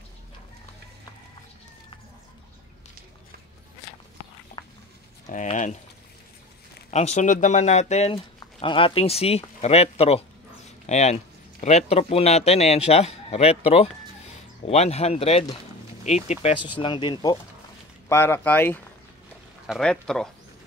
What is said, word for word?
Ayan. Ang sunod naman natin, ang ating si Retro. Ayan. Retro po natin. Ayan siya. Retro. one hundred eighty pesos lang din po. Para kay Retro.